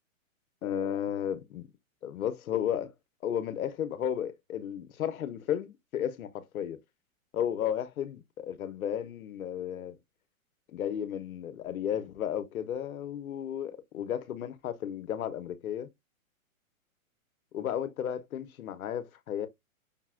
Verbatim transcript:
آه بص، هو هو من الآخر، هو شرح الفيلم في اسمه حرفيا. هو واحد غلبان، آه، جاي من الأرياف بقى وكده، و... وجات له منحة في الجامعة الأمريكية. وبقى وانت بقى بتمشي معاه في حياة